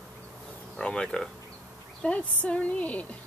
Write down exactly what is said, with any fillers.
Or I'll make a... That's so neat.